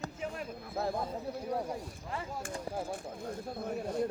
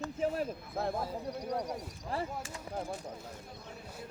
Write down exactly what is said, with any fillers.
साहेब